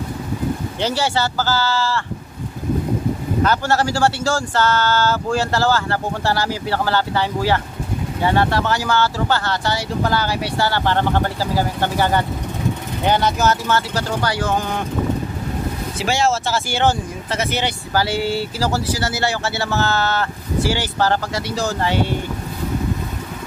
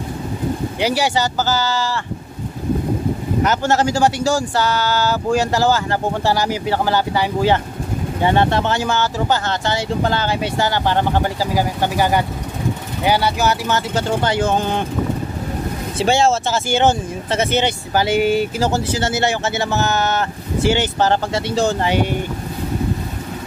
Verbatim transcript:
Yan guys, at baka hapon na kami dumating doon sa buyan dalawa na pupunta namin, yung pinakamalapit namin buya. Yan, at abangan yung mga tropa at sana doon pala kay may isda na para makabalik kami kami, kami kagad. Ayan, at yung ating mga tiba tropa, yung si Bayaw at saka si Ron, yung taga Sires, bali kinokondisyonan nila yung kanilang mga Sires para pagdating doon ay